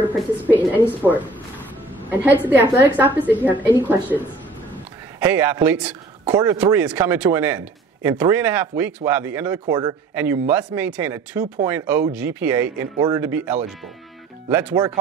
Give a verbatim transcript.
or participate in any sport. And head to the athletics office if you have any questions. Hey athletes, quarter three is coming to an end. In three and a half weeks, we'll have the end of the quarter, and you must maintain a two point oh G P A in order to be eligible. Let's work hard.